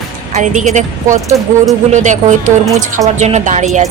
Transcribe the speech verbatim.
আর এদিকে দেখো কত গরুগুলো দেখো ওই তরমুজ খাওয়ার জন্য দাঁড়িয়ে আছে।